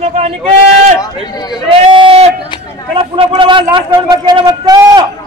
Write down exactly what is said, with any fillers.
पुन्हा पुन्हा last round बाकी आहे फक्त